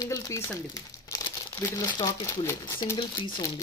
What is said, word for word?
Single piece అండి ఇది, వీటిలో స్టాక్ ఎక్కువ లేదు, సింగిల్ పీస్ ఓన్లీ.